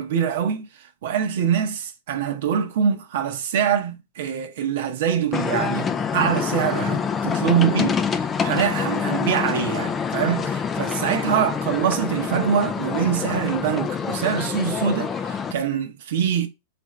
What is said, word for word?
كبيرة قوي، وقالت للناس انا هديهولكم على السعر اللي هتزايدوا بيه، يعني اعلى سعر تطلبوا بيه هنبيع عليه، فاهم؟ فساعتها قلصت الفجوه ما بين سعر البنك وسعر السوق السوداء. كان في